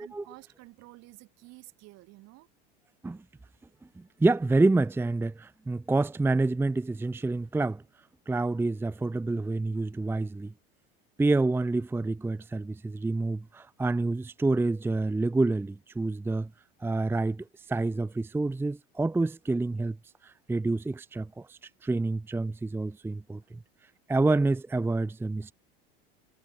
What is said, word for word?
And cost control is a key skill, you know. Yeah, very much. And uh, mm, cost management is essential in cloud. Cloud is affordable when used wisely. Pay only for required services. Remove unused storage uh, regularly. Choose the uh, right size of resources. Auto scaling helps reduce extra cost. Training terms is also important. Awareness avoids a mistake.